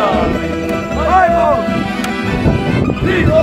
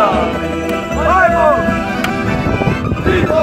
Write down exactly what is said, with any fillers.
Bible!